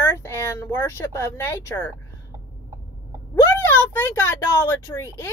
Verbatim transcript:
earth and worship of nature. What do y'all think idolatry is?